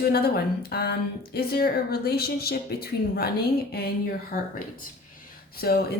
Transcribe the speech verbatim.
Do another one. Um, is there a relationship between running and your heart rate? So in